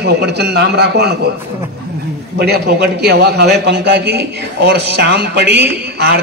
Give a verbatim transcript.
फोकटचंद नाम राखो उनको, बढ़िया फोकट की हवा खावे पंखा की। और शाम पड़ी